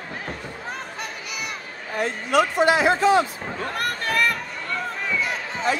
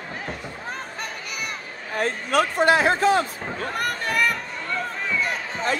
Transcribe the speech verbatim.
Hey, look for that. Here it comes. Come on, man.